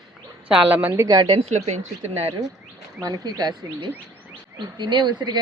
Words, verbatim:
చాలామంది గార్డెన్స్లో పెంచుతున్నారు, మనకి కాసింది. ఇది తినే ఉసిరిగా